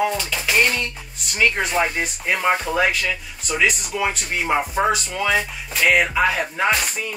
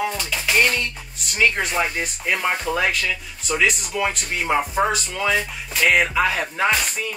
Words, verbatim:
own any sneakers like this in my collection. So this is going to be my first one, and I have not seen